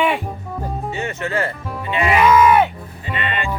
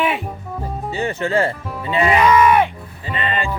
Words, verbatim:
Ne? Söyle. Ne? Ne?